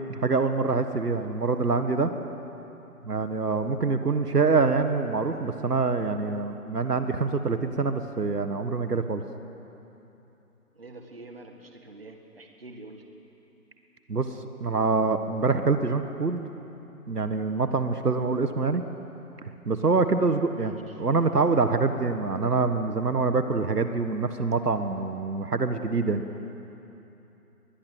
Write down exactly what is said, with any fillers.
حاجة أول مرة أحس بيها. المرض اللي عندي ده يعني ممكن يكون شائع يعني ومعروف، بس أنا يعني مع إن عندي خمسة وتلاتين سنة بس يعني عمري ما جالي خالص. ليه ده في ايه؟ مالك بتشتكي من ايه؟ احكي لي قول لي. بص أنا امبارح أكلت جانك فود، يعني مطعم مش لازم أقول اسمه يعني، بس هو كبدة وسجق يعني، وأنا متعود على الحاجات دي يعني، أنا من زمان وأنا باكل الحاجات دي ومن نفس المطعم وحاجة مش جديدة يعني.